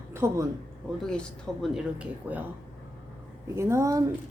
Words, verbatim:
토분, 오두개시 토분 이렇게 있고요. 여기는